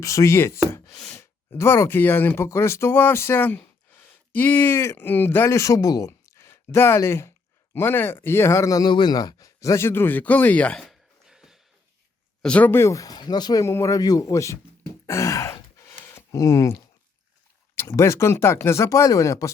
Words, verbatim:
псується. Два роки я ним покористувався. І далі що було? Далі в мене є гарна новина. Значить, друзі, коли я зробив на своєму мурав'ю ось безконтактне запалювання,